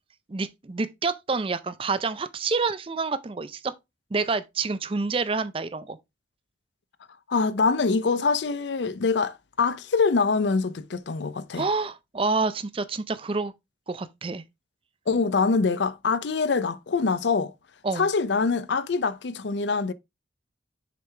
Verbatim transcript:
니, 느꼈던 약간 가장 확실한 순간 같은 거 있어? 내가 지금 존재를 한다, 이런 거. 아, 나는 이거 사실 내가 아기를 낳으면서 느꼈던 것 같아. 와, 진짜, 진짜 그럴 것 같아. 어, 나는 내가 아기를 낳고 나서 어, 사실 나는 아기 낳기 전이랑